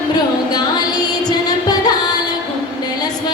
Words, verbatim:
మృగాలి జనపదాల గుండెల